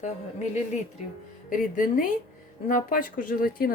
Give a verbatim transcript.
мл рідини на пачку желатину